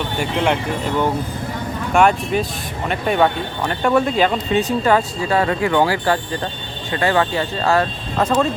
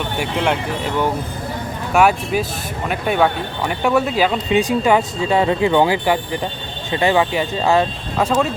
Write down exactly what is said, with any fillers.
দেখতে লাগছে এবং কাজ বেশ অনেকটাই বাকি, অনেকটা বলতে কি এখন ফিনিশিংটা আছে, যেটা আর কি রঙের কাজ যেটা সেটাই বাকি আছে। আর আশা করি